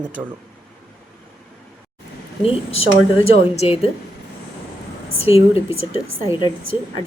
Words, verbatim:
എന്നിട്ടുള്ളൂ. ഇനി shoulder join ചെയ്ത് sleeve പിടിപ്പിച്ചിട്ട് side അടിച്ച്